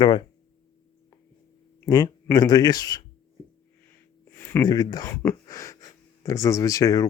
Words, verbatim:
Давай. Ні? Не даєш? Не віддав. Так зазвичай руку.